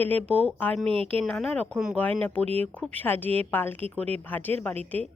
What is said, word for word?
ছেলে বউ আর মেয়েকে নানা রকম গয়না পরিয়ে খুব সাজিয়ে পালকি করে ভাজের বাড়িতে